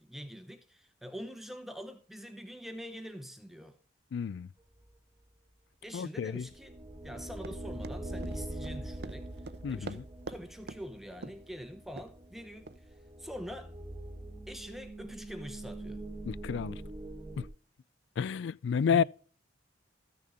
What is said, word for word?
girdik. E, Onurcan'ı da alıp bize bir gün yemeğe gelir misin diyor. Hmm. Eşin okay. de demiş ki ya sana da sormadan sen de isteyeceğini düşünerek demiş ki tabii çok iyi olur yani gelelim falan diyor. Sonra eşine öpücük emojisi atıyor. Kral. Meme.